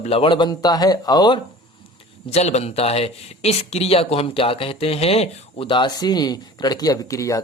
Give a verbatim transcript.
लवण बनता है और जल बनता है। इस क्रिया को हम क्या कहते हैं? उदासीनीकरण की अभिक्रिया